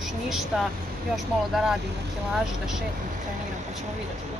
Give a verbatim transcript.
ništa, još malo da radim na kilaži, da šetam, da treniram, pa ćemo vidjeti.